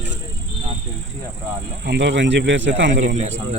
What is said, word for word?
అందరూ రంజీ ప్లేయర్స్ అయితే అందరూ ఉన్నారు.